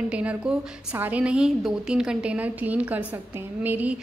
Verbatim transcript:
Container को सारे नहीं, दो तीन कंटेनर क्लीन कर सकते हैं। मेरी